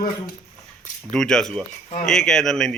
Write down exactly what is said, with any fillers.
ਦੂਜਾ ਸੂਆ ਇਹ ਕਿੰਨੇ ਦਿਨ ਲੈਂਦੀ